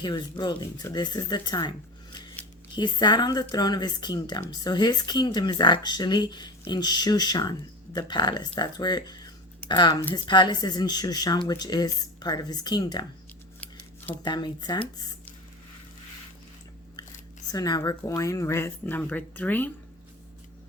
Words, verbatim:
He was ruling. So this is the time. He sat on the throne of his kingdom. So his kingdom is actually in Shushan, the palace. That's where um, his palace is in Shushan, which is part of his kingdom. Hope that made sense. So now we're going with number three.